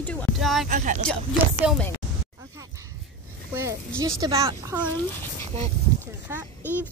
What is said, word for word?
Do one. Die. Okay, let's go. You're filming. Okay. We're just about home. Well, Eve